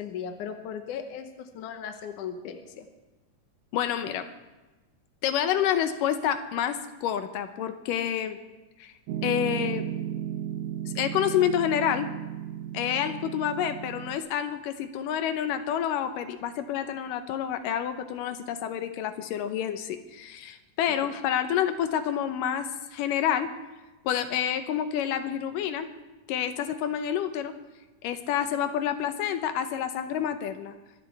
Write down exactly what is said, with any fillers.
el día, pero ¿por qué estos no nacen con dislexia? Bueno, mira, te voy a dar una respuesta más corta porque eh, el conocimiento general es algo que tú vas a ver, pero no es algo que si tú no eres neonatóloga o pedi- vas a empezar a tener neonatóloga, es algo que tú no necesitas saber y que la fisiología en sí. Pero para darte una respuesta como más general, es eh, como que la bilirrubina, que esta se forma en el útero, esta se va por la placenta hacia la sangre materna.